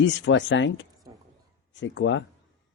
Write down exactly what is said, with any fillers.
dix fois cinq, c'est quoi?